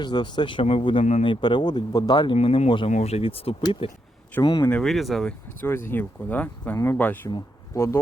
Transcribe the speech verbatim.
За все, що ми будемо на неї переводити, бо далі ми не можемо вже відступити. Чому ми не вирізали цю ось гілку, да? Ми бачимо плодов.